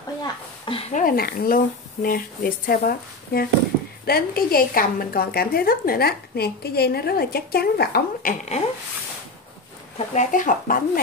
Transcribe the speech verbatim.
Ôi dạ, rất là nặng luôn nè, Viettel nha. Đến cái dây cầm mình còn cảm thấy thích nữa đó nè, cái dây nó rất là chắc chắn và óng ả. Thật ra cái hộp bánh này